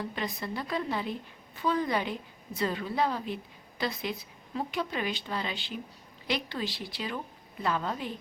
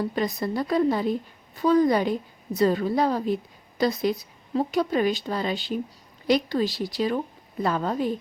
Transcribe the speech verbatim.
प्रसन्न करणारी फुलझाडे जरूर लावावीत. तसेच मुख्य प्रवेशद्वाराशी एक तुळशीचे रोप लावावे.